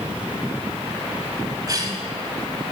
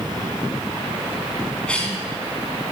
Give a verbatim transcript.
(no speech)